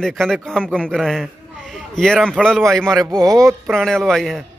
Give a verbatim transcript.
देखा दे काम कम कराए हैं। ये रामफल हलवाई हमारे बहुत पुराने हलवाई हैं।